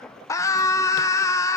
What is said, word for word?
(no speech)